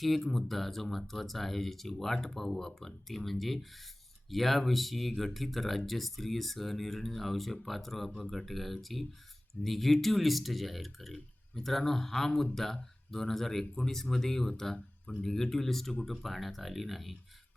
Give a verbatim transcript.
आणखी एक मुद्दा जो महत्त्वाचा आहे, ज्याची वाट पाहू आपण, ती म्हणजे याविषयी गठीत राज्यस्तरीय सहनिर्णय आवश्यक पात्र अपघटकाची निगेटिव्ह लिस्ट जाहीर करेल. मित्रांनो, हा मुद्दा दोन हजार एकोणीसमध्येही होता, पण निगेटिव्ह लिस्ट कुठं पाहण्यात आली नाही.